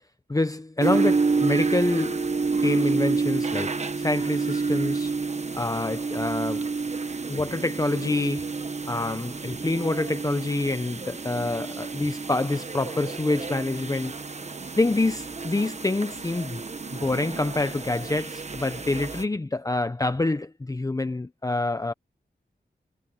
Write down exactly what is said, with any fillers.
Because along with medical came inventions like sanitary systems, uh, uh, water technology, um, and clean water technology, and uh, uh, these pa- this proper sewage management. I think these these things seem boring compared to gadgets, but they literally d- uh, doubled the human uh, uh,